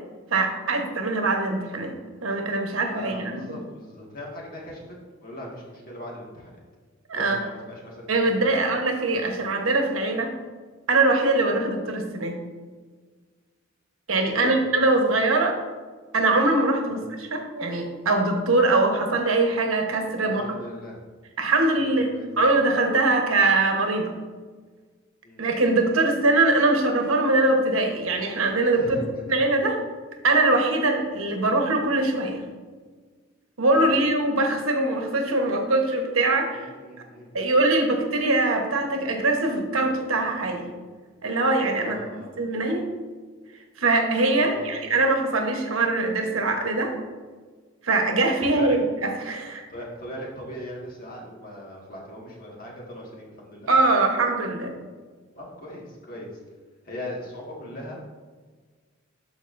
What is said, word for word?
فعايز تعملها بعد الامتحانات، أنا لكن أنا مش عارفة آه، أعملها. بالضبط، بالضبط. هي أهم حاجة إنها كشفت قولي لها ما فيش مشكلة بعد الامتحانات، عشان آه، ما تبقاش مثلًا هي متضايقة أقول لك إيه، عشان عندنا في العيلة أنا الوحيدة اللي باروح لدكتور السنان. يعني أنا من أنا وصغيرة أنا عمري ما رُحت مستشفى يعني أو دكتور أو حصل لي أي حاجة كسر الحمد مُعصب لله. الحمد لله، كويس. عمري ما دخلتها كمريضة. إمم. لكن دكتور السنان أنا مشرفاه له من أنا وابتدائي، يعني إحنا عندنا دكتور السنان العيلة ده أنا الوحيدة اللي باروح له كل شوية، باقول له ليه وباغسل وما باغسلش وما باكلش وبتاع، إمم، إمم، إمم. يقول لي البكتيريا بتاعتك aggressive والcount بتاعها عالي، اللي هو يعني أنا آه. من أهي فهي يعني أنا ما حصليش حوار ضرس العقل ده، فجه فيها هي للأسف. طل طلع لِك طبيعي يعني ضرس العقل وما خلعتيهوش ولا في حاجة، طلعوا سليم الحمد لله؟ آه، الحمد لله. طب كويس، كويس. هي الصعوبة كلّها